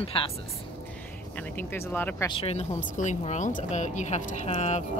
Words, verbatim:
passes. And I think there's a lot of pressure in the homeschooling world about you have to have